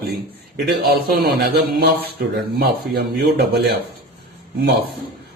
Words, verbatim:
It is also known as a M U F student, M U F, M U F F, M U F.